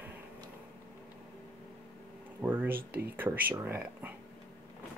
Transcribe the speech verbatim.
Where is the cursor at?